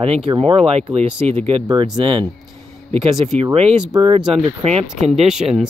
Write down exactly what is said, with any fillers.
I think you're more likely to see the good birds then. Because if you raise birds under cramped conditions,